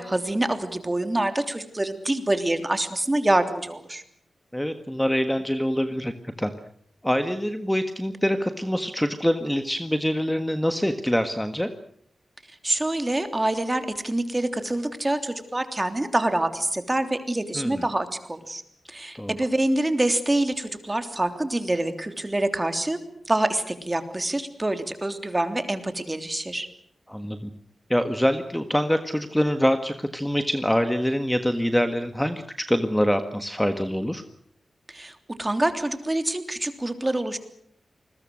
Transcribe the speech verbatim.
hazine avı gibi oyunlarda çocukların dil bariyerini aşmasına yardımcı olur. Evet, bunlar eğlenceli olabilir hakikaten. Ailelerin bu etkinliklere katılması çocukların iletişim becerilerini nasıl etkiler sence? Şöyle, aileler etkinliklere katıldıkça çocuklar kendini daha rahat hisseder ve iletişime Hımm, daha açık olur. doğru. Ebeveynlerin desteğiyle çocuklar farklı dillere ve kültürlere karşı daha istekli yaklaşır. Böylece özgüven ve empati gelişir. Anladım. Ya, özellikle utangaç çocukların rahatça katılımı için ailelerin ya da liderlerin hangi küçük adımları atması faydalı olur? Utangaç çocuklar için küçük gruplar oluşturmak